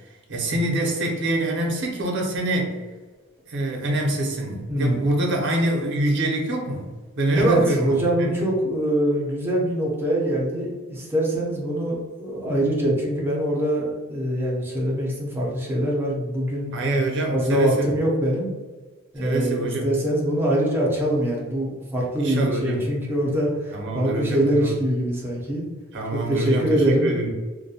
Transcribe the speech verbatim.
Ya seni destekleyen önemse ki o da seni e, önemsesin. Ya burada da aynı yücelik yok mu? Ben öyle Evet bakıyorum. hocam, bu çok e, güzel bir noktaya geldi. İsterseniz bunu ayrıca, çünkü ben orada e, yani söylemek istediğim farklı şeyler var. Bugün Hayır hocam, fazla seve vaktim seve. yok benim. Seve E, seve hocam. isterseniz bunu ayrıca açalım yani. Bu farklı bir İnşallah şey. hocam. Çünkü orada Tamamdır farklı hocam. şeyler Tamam. işliyor gibi sanki. Çok Tamamdır hocam. teşekkür Teşekkür ederim. ederim.